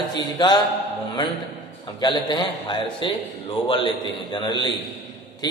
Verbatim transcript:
चीज का मूवमेंट हम क्या लेते हैं, हायर से लोअर लेते हैं जनरली।